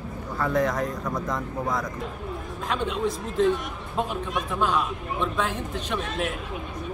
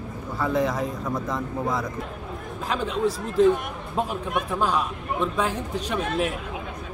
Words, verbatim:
waxaan leeyahay Ramadaan mubaarak. Maxamed Aweys Muday boqorka bartamaha warbaahinta Shabeelle